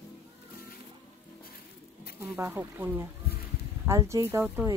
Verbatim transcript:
Ang baho po niya. Algae daw to eh.